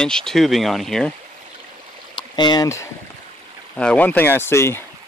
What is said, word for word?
inch tubing on here. And uh, one thing I see